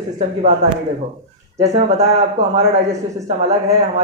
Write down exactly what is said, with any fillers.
System की बात आ गई। देखो जैसे मैं बताया आपको, हमारा डाइजेस्टिव सिस्टम अलग है, हमारे